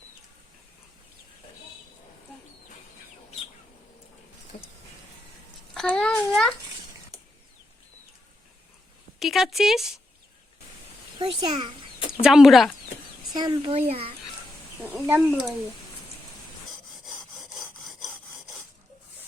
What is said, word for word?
কি খাচ্ছিস? জাম্বুরা। জাম্বুরা জাম্বুরা